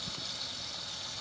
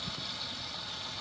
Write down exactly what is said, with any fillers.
(no speech)